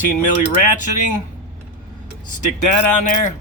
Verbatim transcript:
fifteen milli ratcheting. Stick that on there.